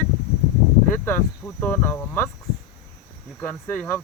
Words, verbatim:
Let us put on our masks. You can say you have